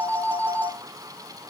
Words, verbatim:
(no speech)